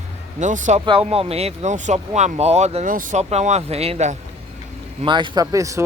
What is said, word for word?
Não só para o momento, não só para uma moda, não só para uma venda, mas para a pessoa